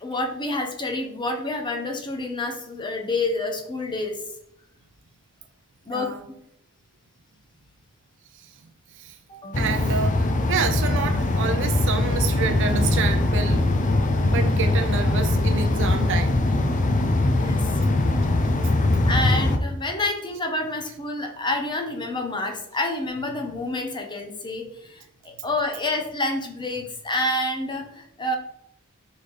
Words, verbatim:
what we have studied, what we have understood in our s- uh, days, uh, school days. Work. Uh, and uh, yeah, so not always some student understand well, but get a nervous in exam time. Yes. And when I think about my school, I don't remember marks. I remember the moments, I can say. Oh, yes, lunch breaks and uh,